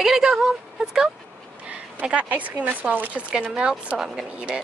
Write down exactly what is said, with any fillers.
We're gonna go home. Let's go. I got ice cream as well, which is gonna melt, so I'm gonna eat it.